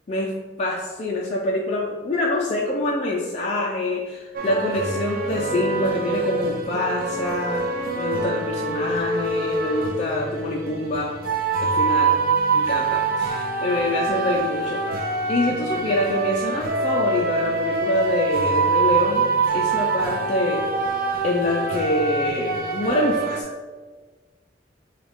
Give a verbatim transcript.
Me fascina esa película. Mira, no sé, como el mensaje, la conexión de Simba que tiene con Mufasa, me gusta el personaje, me gusta Timón y Pumba, al final, me encanta, me, me hace reír mucho. Y si tú supieras que mi escena favorita de la película de, de Rey León es la parte en la que muere Mufasa.